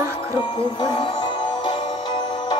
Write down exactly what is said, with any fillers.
кругове.